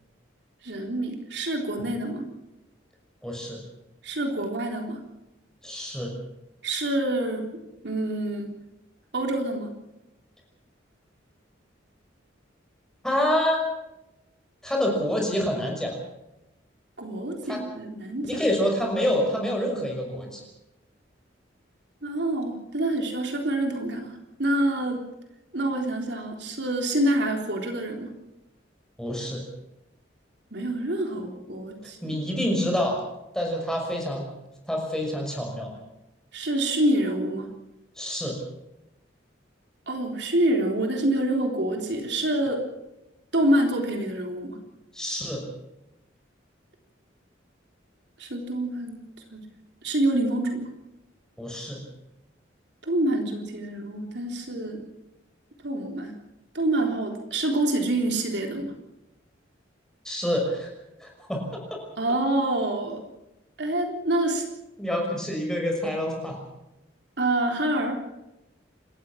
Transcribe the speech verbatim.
人名是国内的吗？不是，是国外的吗？是，是嗯，欧洲的吗？他他的国籍很难讲，国籍他很难讲。你可以说他没有他没有任何一个国籍。哦，但他很需要身份认同感啊。那那我想想，是现在还活着的人吗？不是，没有任何国籍。你一定知道，但是他非常他非常巧妙。是虚拟人物吗？是。哦，虚拟人物，但是没有任何国籍，是动漫作品里的人物吗？是。是动漫主角，是幽灵公主吗？不是。动漫主题的人物，但是动漫动漫后是宫崎骏系列的吗？是。哦，哎，那是你要是一个一个猜了吧？啊，哈尔。